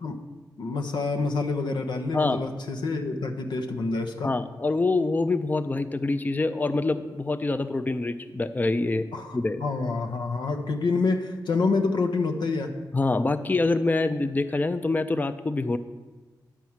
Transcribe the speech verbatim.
मसा मसाले वगैरह डाल ले मतलब हाँ अच्छे से, ताकि टेस्ट बन जाए उसका। हाँ, और वो वो भी बहुत भाई तगड़ी चीज है, और मतलब बहुत ही ज्यादा प्रोटीन रिच ये फूड है। हाँ हाँ हाँ, क्योंकि इनमें चनों में तो प्रोटीन होता ही है। हाँ, बाकी अगर मैं दे- देखा जाए ना, तो मैं तो रात को भिगो